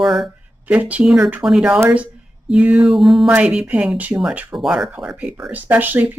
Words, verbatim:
for fifteen or twenty dollars, you might be paying too much for watercolor paper, especially if